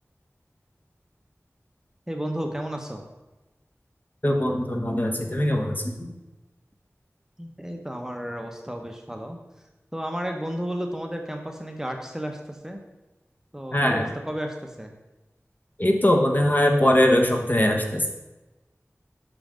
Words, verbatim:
এই বন্ধু কেমন আছো? তো বন্ধু ভালো আছি, তুমি কেমন আছো? এই তো আমার অবস্থাও বেশ ভালো। তো আমার এক বন্ধু বললো তোমাদের ক্যাম্পাসে নাকি আর্ট সেল আসতেছে। তো কি হ্যাঁ, অবস্থা, কবে আসতেছে? এই তো মনে হয় পরের সপ্তাহে আসতেছে।